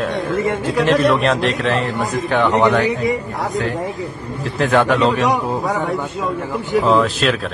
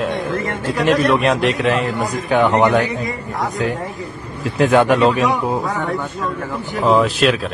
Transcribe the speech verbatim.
जितने भी लोग यहाँ देख रहे हैं मस्जिद का हवाला से जितने ज्यादा लोग हैं उनको शेयर करें।